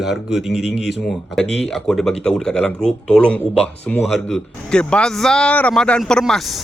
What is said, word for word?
Harga tinggi-tinggi semua. Tadi aku ada bagi tahu dekat dalam grup, tolong ubah semua harga. Okay, Bazar Ramadan Permas.